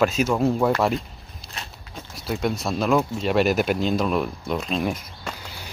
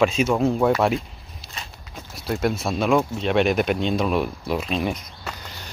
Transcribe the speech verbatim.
parecido a un Wild Buddy. Estoy pensándolo, ya veré dependiendo los, los rines.